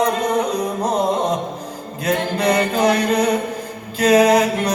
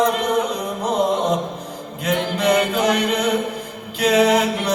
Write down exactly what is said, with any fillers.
Gelme gayrı gelme.